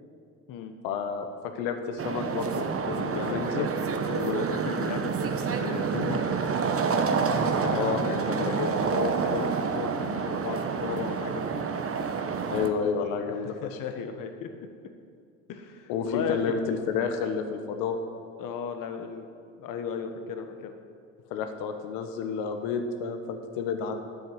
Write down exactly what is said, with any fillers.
إمم. ف فاكر لعبة السمك برضه كنا بننزل و المكسيك صيدا. آه، أيوه، أيوه، لأ جامدة فشخ. أيوه، أيوه. وفي والله كان لعبة كنت الفراخ اللي في الفضاء، آه، لعب ال أيوه، أيوه، فاكرها، فاكرها. الفراخ تقعد تنزّل بيض فاهم، فأنت تبعد عنها.